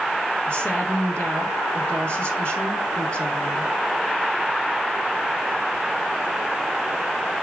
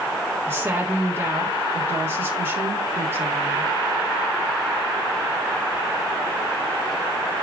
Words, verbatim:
The saddening doubt of Darcy's future creeps on him.